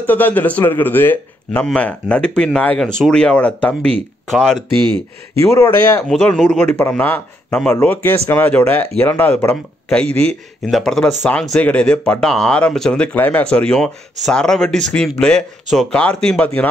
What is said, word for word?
அடுத்ததான் இந்த லிஸ்ட்டில் இருக்கிறது நம்ம நடிப்பின் நாயகன் சூர்யாவோட தம்பி கார்த்தி. இவருடைய முதல் நூறு கோடி படம்னா நம்ம லோகேஷ் கனராஜோட இரண்டாவது படம் கைதி. இந்த படத்தில் சாங்ஸே கிடையாது. படம் ஆரம்பிச்சது வந்து கிளைமேக்ஸ் வரையும் சரவெட்டி ஸ்க்ரீன் பிளே. ஸோ கார்த்தியும் பார்த்தீங்கன்னா